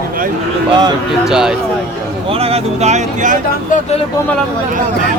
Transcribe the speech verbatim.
বাষট্টি চাই।